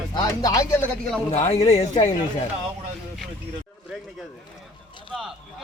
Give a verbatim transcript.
இந்த ஆங்கில கட்டிக்கலாம். ஆங்கில எஸ்ட் ஆங்கில சார்.